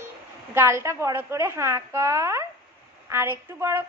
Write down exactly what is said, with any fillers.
গালটা বড় করে হাঁ কর, আর একটু বড়